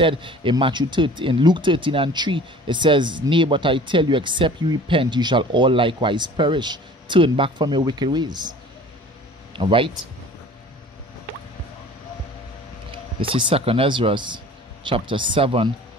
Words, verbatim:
said in Matthew thirteen, in Luke thirteen and three, it says, "Nay, but I tell you, except you repent, you shall all likewise perish. Turn back from your wicked ways." All right. This is Second Ezra chapter seven